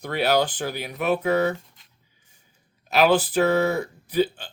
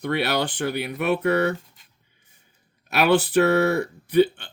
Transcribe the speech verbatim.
three Alistair the Invoker. Alistair,